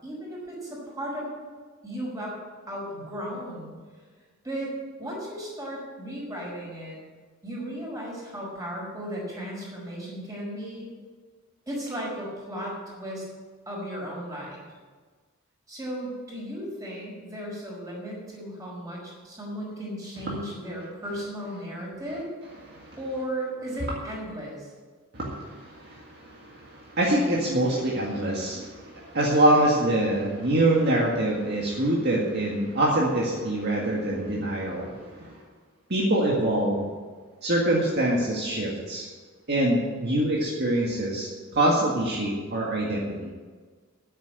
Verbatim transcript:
even if it's a part of you have outgrown. But once you start rewriting it, you realize how powerful that transformation can be. It's like a plot twist of your own life. So, do you think there's a limit to how much someone can change their personal narrative? Or is it endless? I think it's mostly endless, as long as the new narrative is rooted in authenticity rather than denial. People evolve, circumstances shifts, and new experiences constantly shape our identity.